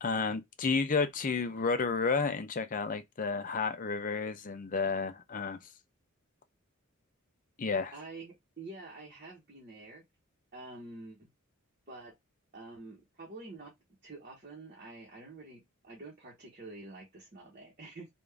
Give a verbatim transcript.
Um, do you go to Rotorua and check out like the hot rivers and the uh yeah. I yeah, I have been there. Um, but um probably not too often. I I don't really I don't particularly like the smell there.